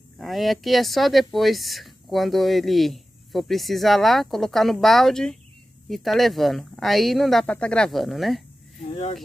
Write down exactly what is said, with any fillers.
Aí aqui é só depois, quando ele for precisar lá, colocar no balde e tá levando. Aí não dá pra tá gravando, né?